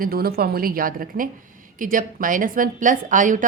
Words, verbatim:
दोनों फॉर्मूले याद रखने कि जब माइनस वन प्लस आयोटा